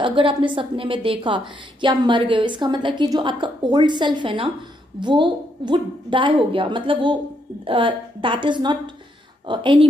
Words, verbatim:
अगर आपने सपने में देखा कि आप मर गए हो, इसका मतलब कि जो आपका ओल्ड सेल्फ है ना वो वो डाई हो गया, मतलब वो दैट इज नॉट एनी